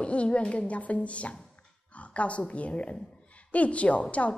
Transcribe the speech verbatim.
意愿跟人家分享，告诉别人。第九叫